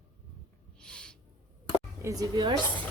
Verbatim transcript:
এই যে ভিউয়ার্স